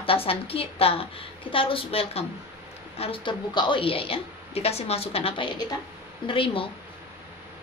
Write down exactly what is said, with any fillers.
atasan kita, kita harus welcome, harus terbuka. Oh iya ya, dikasih masukan apa ya, kita nerimo.